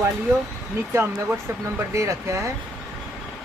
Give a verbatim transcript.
वालियों नीचे हमने WhatsApp number दे रखा है,